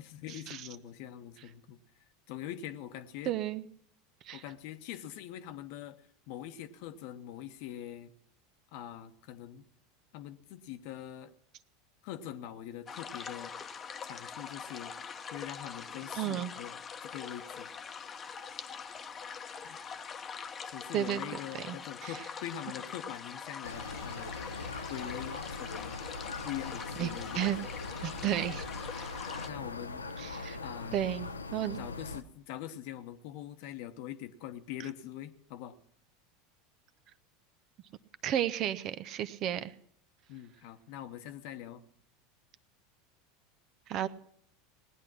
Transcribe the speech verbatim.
没有什么国家那么成功。总有一天，我感觉，对，我感觉确实是因为他们的某一些特征，某一些啊、可能他们自己的特征吧，我觉得特别的阐述这些，会让他们更适嗯，合这个位置。只是对对对我们的那对，种刻对他们的刻板印象来把他们归类成不一样的职位这样。对那我们啊、对，然后找个时找个时间，我们过后再聊多一点关于别的职位，好不好？可以可以可以，谢谢，嗯，好，那我们下次再聊哦。好。